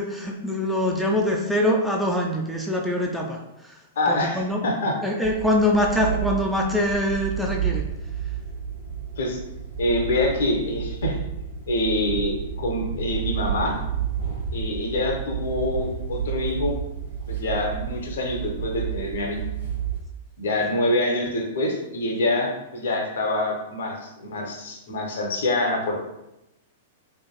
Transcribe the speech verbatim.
lo llamo de cero a dos años, que es la peor etapa. Porque cuando, es cuando más te, cuando más te, te requiere. Pues eh, vea que eh, con eh, mi mamá, eh, ella tuvo otro hijo, pues ya muchos años después de tenerme a mí, ya nueve años después, y ella pues, ya estaba más, más, más anciana, por,